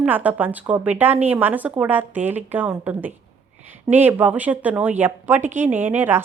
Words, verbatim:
నాతో పంచుకో బిడ్డ, నీ మనసు కూడా తేలిగ్గా ఉంటుంది. నీ భవిష్యత్తును ఎప్పటికీ నేనే రాస్తాను.